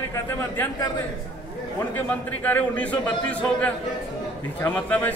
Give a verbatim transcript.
कहते हैं अध्ययन कर रहे हैं, उनके मंत्री कह रहे उन्नीस सौ बत्तीस हो गया, क्या मतलब है?